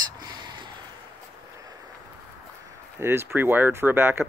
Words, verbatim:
It is pre-wired for a backup